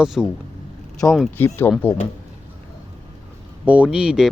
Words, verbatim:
เข้าสู่ช่องคลิปของผมโปนี่เด